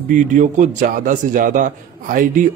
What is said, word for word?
video को ज्यादा से ज्यादा आईडी